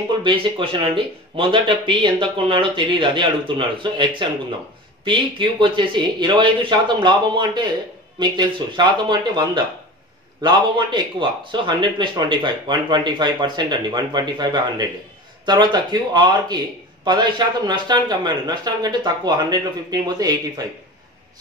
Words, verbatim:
Simple basic question అండి. మొదట P ఎంత కొన్నాడో తెలియదు, అదే అడుగుతున్నాడు. సో ఎక్స్ అనుకుందాం. పి క్యూకి వచ్చేసి ఇరవై ఐదు శాతం లాభము అంటే మీకు తెలుసు, శాతము అంటే వంద, లాభం అంటే ఎక్కువ. So hundred plus twenty five one twenty five percent అండి, one twenty five by hundred. తర్వాత క్యూఆర్కి పదహైదు శాతం నష్టానికి అమ్మాడు, నష్టానికంటే తక్కువ, హండ్రెడ్లో ఫిఫ్టీన్ పోతే ఎయిటీ ఫైవ్.